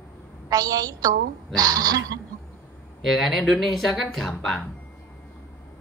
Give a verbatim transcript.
Kayak itu. Nah, ya kan Indonesia kan gampang.